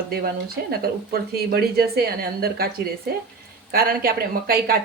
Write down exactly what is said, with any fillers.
દેવાનું છે, નકર ઉપરથી બળી જશે અને અંદર કાચી રહેશે, કારણ કે આપણે મકાઈ કાચી